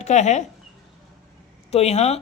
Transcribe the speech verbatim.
का है तो यहाँ